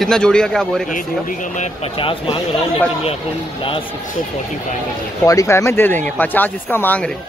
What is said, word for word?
कितना जोड़ी का क्या बोल रहे? ये जोड़ी का मैं पचास मांग रहा हूँ, लेकिन ये अपन लास्ट उसको फोर्टी फाइव में फोर्टी फाइव में दे देंगे। पचास इसका मांग रहे।